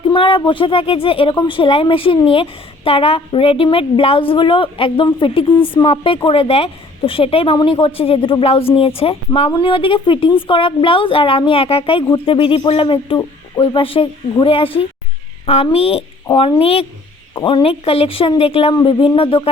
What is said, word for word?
কাকিমারা বসে থাকে যে এরকম সেলাই মেশিন নিয়ে তারা রেডিমেড ব্লাউজগুলো একদম ফিটিংস মাপে করে দেয়। তো সেটাই মামুনি করছে, যে দুটো ব্লাউজ নিয়েছে। মামুনি ওদিকে ফিটিংস করা ব্লাউজ, আর আমি একা একাই ঘুরতে বেরিয়ে পড়লাম, একটু ওই পাশে ঘুরে আসি। আমি অনেক অনেক কালেকশন দেখলাম বিভিন্ন দোকান